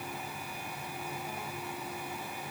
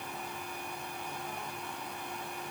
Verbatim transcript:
(no speech)